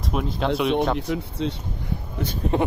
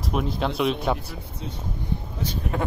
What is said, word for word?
Hat wohl nicht ganz also so geklappt. Um die fünfzig.